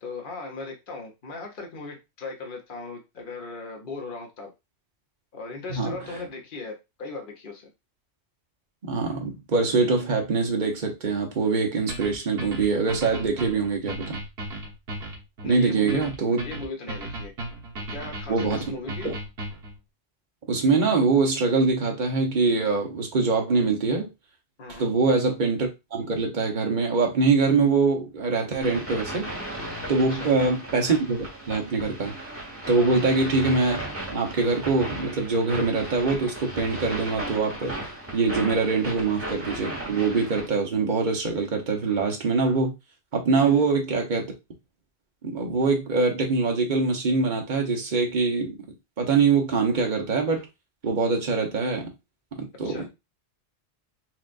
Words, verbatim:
तो हाँ, मैं देखता हूँ। मैं हर तरह की मूवी ट्राई कर लेता हूँ अगर बोर हो रहा हूँ तब। और हाँ। इंटरस्टेलर तो मैंने देखी है, कई बार देखी है उसे। हाँ, परसुएट ऑफ हैप्पीनेस भी देख सकते हैं आप, वो भी एक इंस्पिरेशनल मूवी है, अगर शायद देखे भी होंगे, क्या पता। नहीं नहीं, ये देखे मूवी क्या तो वो ये मूवी तो नहीं देखी है। क्या वो खासियत है बहुत, उस मूवी की? उसमें ना वो स्ट्रगल दिखाता है कि अ, उसको जॉब नहीं मिलती है। तो हम्म। वो एज अ पेंटर काम कर लेता है घर में, वो अपने ही घर में वो रहता है रेंट पे वैसे। तो वो अच्छा। अ, पैसे नहीं दे सकता है अपने घर का। तो वो बोलता है कि ठीक है, मैं आपके घर को, मतलब जो घर में रहता है वो, तो उसको पेंट कर दूंगा, तो आप ये जो मेरा रेंट है वो माफ़ कर दीजिए। तो वो भी करता है, उसमें बहुत स्ट्रगल करता है, फिर लास्ट में ना वो अपना वो एक क्या कहते हैं, वो एक टेक्नोलॉजिकल मशीन बनाता है जिससे कि पता नहीं वो काम क्या करता है, बट वो बहुत अच्छा रहता है। हाँ, तो अच्छा।